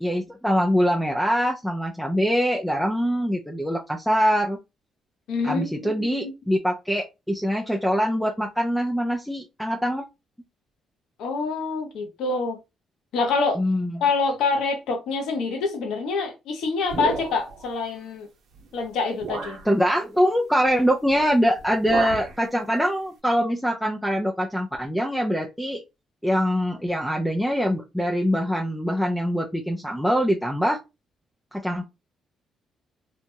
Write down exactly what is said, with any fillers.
Ya itu sama gula merah, sama cabe, garam gitu diulek kasar. Habis Hmm. itu di dipakai istilahnya cocolan buat makan nah sama nasi anget-anget. Oh, gitu. Lah kalau Hmm. kalau karedoknya sendiri itu sebenarnya isinya apa aja, Kak? Selain lencak itu tadi. Tergantung karedoknya ada ada kacang kadang kalau misalkan karedok kacang panjang ya berarti yang yang adanya ya dari bahan-bahan yang buat bikin sambal ditambah kacang